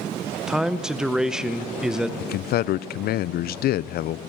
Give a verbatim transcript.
Time to duration is that the Confederate commanders did have a